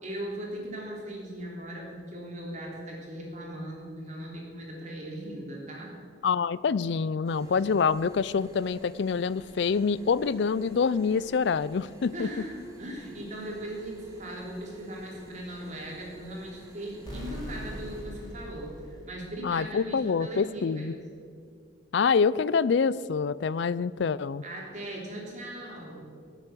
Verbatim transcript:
Eu vou ter que dar uma saidinha agora, porque o meu gato tá aqui reclamando e eu não dei comida pra ele ainda, tá? Ai, tadinho. Não, pode ir lá. O meu cachorro também tá aqui me olhando feio, me obrigando a ir dormir esse horário. Então depois a gente se fala, eu vou te explicar mais sobre a Noruega. Eu realmente fiquei encantada pelo que você falou. Mas Ai, obrigada por mesmo favor, pelas pesquise. dicas. Ah, eu que agradeço. Até mais então. Até, tchau, tchau.